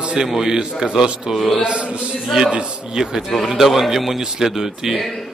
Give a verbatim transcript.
ему и сказал, что ехать во Вриндаван ему не следует. И